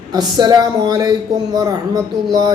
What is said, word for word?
അസ്സലാമു അലൈക്കും വറഹ്മത്തുള്ളാഹി